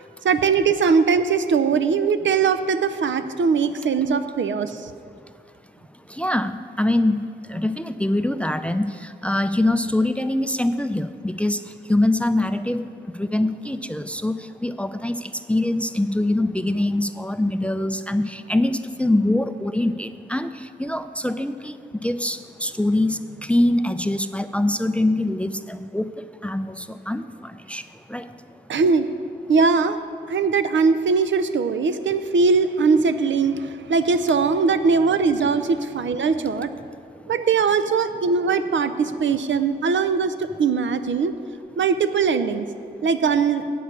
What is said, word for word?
Certainty sometimes a story we tell after the facts to make sense of chaos. Yeah, I mean, definitely we do that. And, uh, you know, storytelling is central here because humans are narrative driven creatures. So we organize experience into, you know, beginnings or middles and endings to feel more oriented. And, you know, certainty gives stories clean edges while uncertainty leaves them open and also unfurnished, right? Yeah, and that unfinished stories can feel unsettling, like a song that never resolves its final chord. But they also invite participation, allowing us to imagine multiple endings, like un-